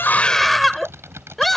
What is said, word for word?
(no speech)